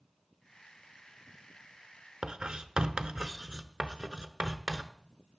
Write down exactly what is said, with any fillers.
(no speech)